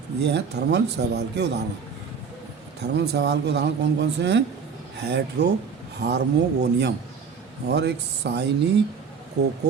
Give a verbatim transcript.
ये हैं थर्मल सहवाल के उदाहरण। थर्मल सहवाल के उदाहरण कौन कौन से हैं? हेट्रो हार्मोगोनियम और एक साइनी कोको